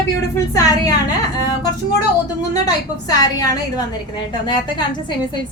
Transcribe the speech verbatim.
Beautiful സാരിയാണ്, കുറച്ചും കൂടെ ഒതുങ്ങുന്ന ടൈപ്പ് ഓഫ് സാരിയാണ് ഇത് വന്നിരിക്കുന്നത് കേട്ടോ. നേരത്തെ കാണിച്ച സെമി സിൽക്ക്